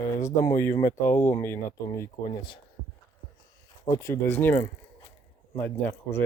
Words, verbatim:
Здамо її в металолом і на тому її конець. Отсюда знімемо. На днях вже